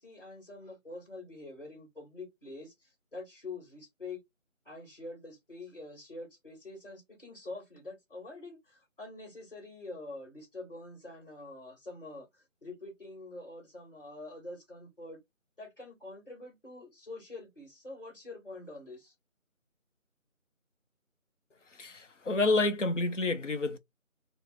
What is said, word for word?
See, and some personal behavior in public place that shows respect and shared the space, uh, shared spaces and speaking softly. That's avoiding unnecessary uh, disturbance and uh, some uh, repeating or some uh, others comfort that can contribute to social peace. So, what's your point on this? Well, I completely agree with